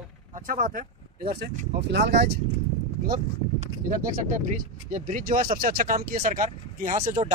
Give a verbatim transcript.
अच्छा बात है इधर से। और फिलहाल गाइज मतलब इधर देख सकते हैं ब्रिज, ये ब्रिज जो है सबसे अच्छा काम किया सरकार कि यहाँ से जो